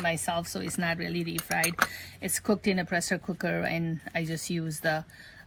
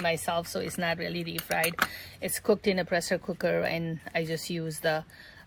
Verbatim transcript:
myself, so it's not really deep fried. It's cooked in a pressure cooker, and I just use the